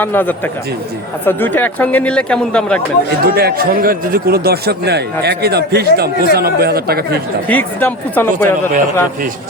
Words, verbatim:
বান্ন হাজার টাকা। জি জি। আচ্ছা, দুইটা একসঙ্গে নিলে কেমন দাম রাখবেন? এই দুইটা একসঙ্গে যদি কোনো দর্শক নেয় একই দাম, ফিক্স দাম পঁচানব্বই হাজার টাকা। ফিক্স দাম ফিক্স দাম পঁচানব্বই হাজার টাকা।